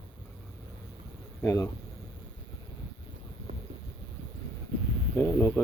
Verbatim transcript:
Ayan o. Ayan o.